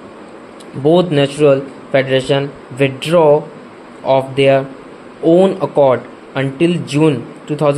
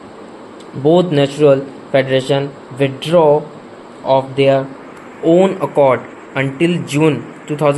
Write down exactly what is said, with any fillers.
Both natural federations withdrew of their own accord until June two thousand